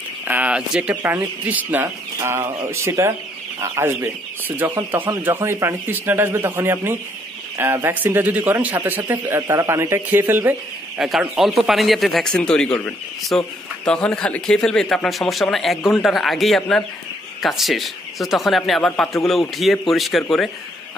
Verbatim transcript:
যে একটা প্রাণীর তৃষ্ণা সেটা আসবে। সো যখন তখন যখন এই প্রাণীর তৃষ্ণাটা আসবে তখনই আপনি ভ্যাকসিনটা যদি করেন সাথে সাথে তারা পানিটা খেয়ে ফেলবে, কারণ অল্প পানি দিয়ে আপনি ভ্যাকসিন তৈরি করবেন। সো তখন খালি খেয়ে ফেলবে, এতে আপনার সমস্যা হবে না। এক ঘন্টার আগেই আপনার কাজ শেষ। সো তখন আপনি আবার পাত্রগুলো উঠিয়ে পরিষ্কার করে